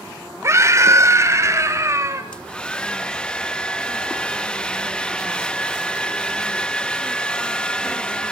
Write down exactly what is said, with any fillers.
(no speech)